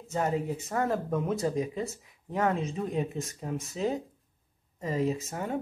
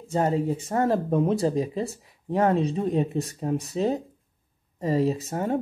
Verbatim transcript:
جارێک یەکسانە بە موجب x یانیش دوو x کەم سێ یەکسانە